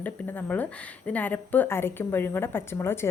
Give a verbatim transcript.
പിന്നെ നമ്മൾ ഇതിന് അരപ്പ് അരയ്ക്കുമ്പോഴും കൂടെ പച്ചമുളക്